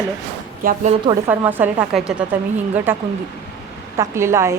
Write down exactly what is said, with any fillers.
की आपल्याला थोडेफार मसाले टाकायचे आहेत. आता मी हिंग टाकून टाकलेला आहे.